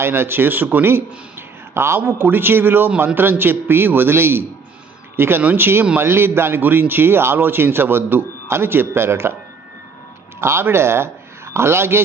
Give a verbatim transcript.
ఆయన చేసుకుని ఆవు కుడి చెవిలో మంత్రం చెప్పి వదిలేయి, ఇక నుంచి మళ్ళీ దాని గురించి ఆలోచించవద్దు అని చెప్పారట. ఆవిడ అలాగే